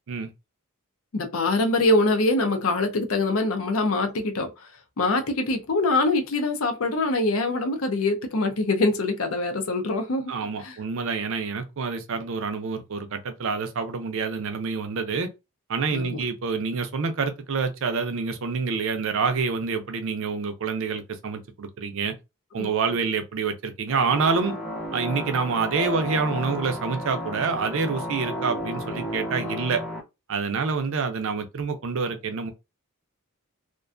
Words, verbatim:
ம். இந்த பாரம்பரிய உணவையே நம்ம காலத்துக்கு தகுந்த மாரி நம்மளா மாத்திக்கிட்டோம். மாத்திக்கிட்டு இப்போ நானும் இட்லி தான் சாப்பிடுறேன். ஆனா என் உடம்புக்கு அது ஏத்துக்க மாட்டேங்குதேன்னு சொல்லி கத வேற சொல்றோம். ஆமா. உண்மதான். ஏன்னா, எனக்கும் அதை சார்ந்த ஒரு அனுபவம் இருக்கு. ஒரு கட்டத்தில அத சாப்பிட முடியாத நிலைமையும் வந்தது. ஆனா, இன்னைக்கு ஆமா. இப்போ நீங்க சொன்ன கருத்துக்கள வச்சு அதாவது நீங்க சொன்னீங்க இல்லையா? இந்த ராகிய வந்து எப்படி நீங்க உங்க குழந்தைகளுக்கு சமைச்சு குடுக்குறீங்க? உங்க ம். வாழ்வியல் எப்படி வச்சிருக்கீங்க? ஆனாலும் அ இன்னைக்கு நாம அதே வகையான உணவுகள சமைச்சா கூட, அதே ருசி இருக்கா? அப்படின்னு சொல்லி கேட்டா இல்ல. அதனால வந்து அத நாம திரும்ப கொண்டு வரக்கு என்ன